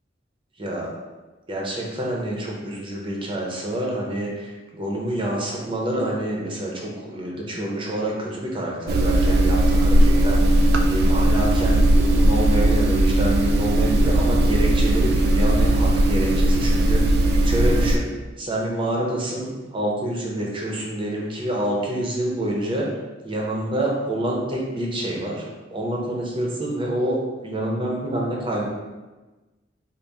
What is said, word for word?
Ya gerçekten hani çok üzücü bir hikayesi var. Hani onu bu yansıtmaları hani mesela çok e, dış görünüş olarak kötü bir karakter. Belki hani yaptığı hareketler e, ahlaken uygun olmayabilir ya da vicdanen uygun olmayabilir ama gerekçeleri dünyanın en haklı gerekçesi. Çünkü şöyle düşün. Sen bir mağaradasın. altı yüz yıl yaşıyorsun diyelim ki ve altı yüz yıl boyunca yanında olan tek bir şey var. Onunla konuşuyorsun ve o yanından bir anda kayboluyor.